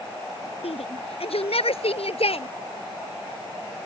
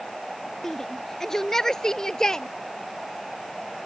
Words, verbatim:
And you'll never see me again.